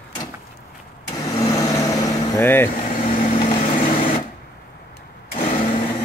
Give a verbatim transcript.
Hey.